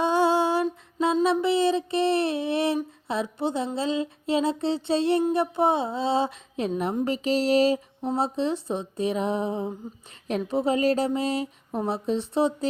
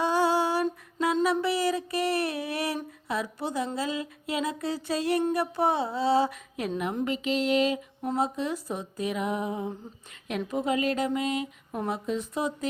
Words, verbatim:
நான் நம்பி இருக்கேன், அற்புதங்கள் எனக்கு செய்யுங்கப்பா. என் நம்பிக்கையே உமக்கு ஸ்தோத்திரம், என் புகலிடமே உமக்கு ஸ்தோத்திரம்.